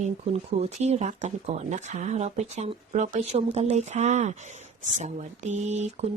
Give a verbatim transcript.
เป็นคุณครูที่รักกันก่อนนะคะเราไปชมเราไปชมกันเลยค่ะสวัสดีคุณ